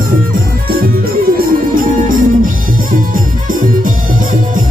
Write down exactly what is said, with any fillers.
(no speech)